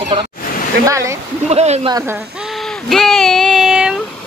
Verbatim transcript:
Vale. Game.